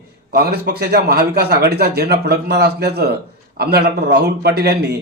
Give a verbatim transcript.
काँग्रेस पक्षाच्या महाविकास आघाडीचा झेंडा फडकणार असल्याचं आमदार डॉक्टर राहुल पाटील यांनी